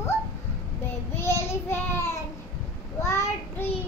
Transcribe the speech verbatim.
Baby elephant, what do you